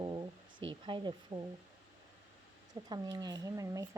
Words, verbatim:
สี่ไพ่เดอะฟูลจะทำยังไงให้มันไม่